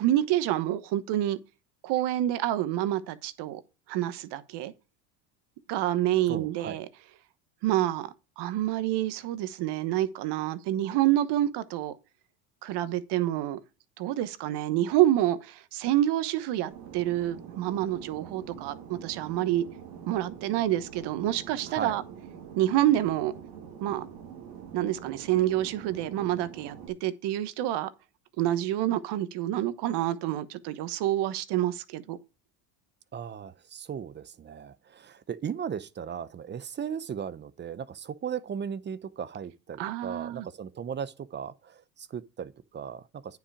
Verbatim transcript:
コミュニケーションはもうほんとに公園で会うママたちと話すだけがメインそう、はい。で、まあ、あんまりそうですね、ないかな。で、日本の文化と比べてもどうですかね、日本も専業主婦やってるママの情報とか、私あんまりもらってないですけど、もしかしたはい。ら日本でも、まあ、なんですかね、専業主婦でママだけやっててっていう人は、同じような環境なのかなともちょっと予想はしてますけど。ああ、そうですね。で、今でしたら、その エスエヌエス があるので、なんかそこでコミュニティとか入ったりとか、なんああ、かその友達とか作ったりとか、なんかそ